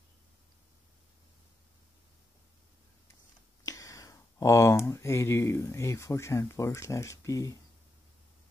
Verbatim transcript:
or eighty-four forward slash B